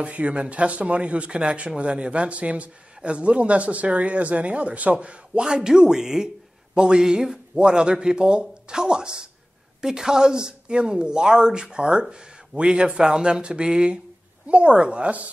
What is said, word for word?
of human testimony whose connection with any event seems as little necessary as any other. So why do we believe what other people tell us? Because in large part, we have found them to be more or less